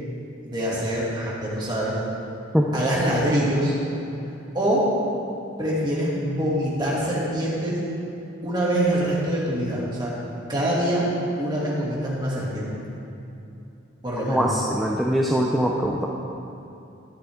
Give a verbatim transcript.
de hacer, ajá, ya tú sabes, hagas ladrillos, o prefieres vomitar serpientes una vez el resto de tu vida. O sea, cada día una vez vomitas una serpiente, por lo ¿Cómo menos. así? No entendí esa última pregunta.